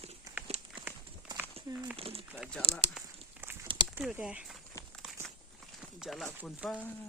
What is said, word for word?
Lah jalak. Tu dah. Jalak pun pa.